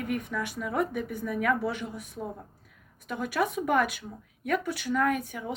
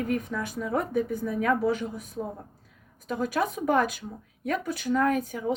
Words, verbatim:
вів наш народ до пізнання Божого Слова. З того часу бачимо, як починається розвиток